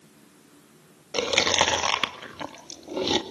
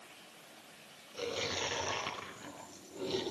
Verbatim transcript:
(no speech)